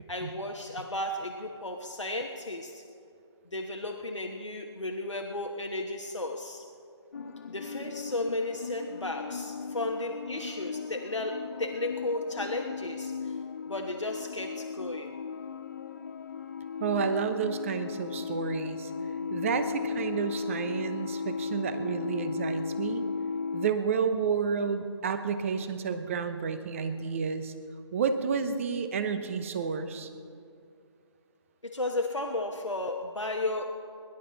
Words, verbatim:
I watched about a group of scientists developing a new renewable energy source. They faced so many setbacks, funding issues, techni- technical challenges, but they just kept going. Oh, I love those kinds of stories. That's the kind of science fiction that really excites me. The real world applications of groundbreaking ideas. What was the energy source? It was a form of uh, bio